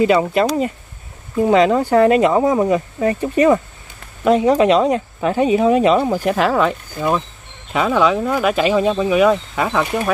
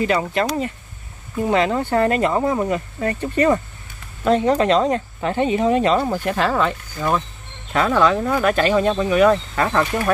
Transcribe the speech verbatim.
Đòn trống nha, nhưng mà nó sai, nó nhỏ quá mọi người. Đây chút xíu à, đây rất là nhỏ nha, tại thấy gì thôi nó nhỏ lắm mà sẽ thả nó lại. Rồi thả nó lại, nó đã chạy rồi nha mọi người ơi, thả thật chứ không phải